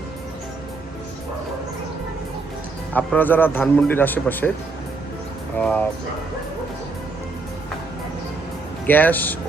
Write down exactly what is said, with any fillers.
আপনারা যারা ধানমন্ডির আশেপাশে গ্যাস